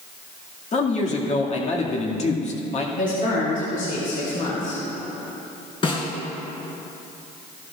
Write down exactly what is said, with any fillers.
Some years ago, I might have been induced by Miss Burns received six months.